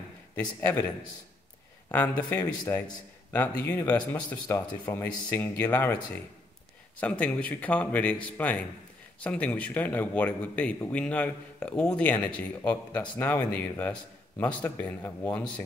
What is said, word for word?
this evidence. And the theory states that the universe must have started from a singularity, something which we can't really explain, something which we don't know what it would be, but we know that all the energy of, that's now in the universe must have been at one single